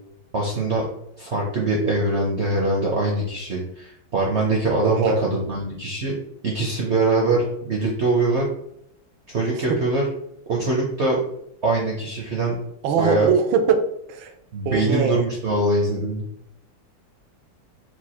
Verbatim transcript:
Aslında farklı bir evrende herhalde aynı kişi. Barmendeki adamla kadın da aynı kişi. İkisi beraber birlikte oluyorlar. Çocuk yapıyorlar. O çocuk da aynı kişi filan. Aa, Baya beynim oha. durmuştu vallahi izledim.